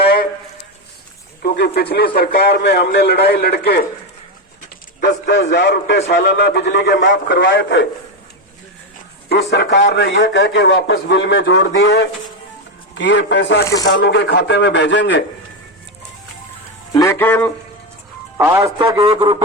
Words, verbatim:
क्योंकि पिछली सरकार में हमने लड़ाई लड़के दस दस हजार रुपए सालाना बिजली के माफ करवाए थे। इस सरकार ने यह कह के वापस बिल में जोड़ दिए कि ये पैसा किसानों के खाते में भेजेंगे, लेकिन आज तक एक रुपये